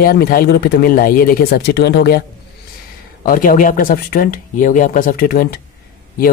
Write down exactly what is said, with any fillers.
यार methyl group ही तो मिल रहा है। ये देखिए सब्स्टिट्यूएंट हो गया, और क्या हो गया आपका सब्स्टिट्यूएंट, ये हो गया आपका सब्स्टिट्यूएंट।